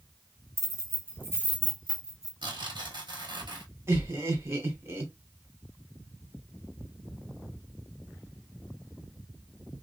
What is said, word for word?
(no speech)